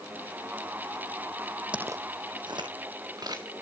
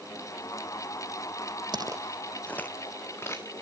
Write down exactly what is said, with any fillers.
(no speech)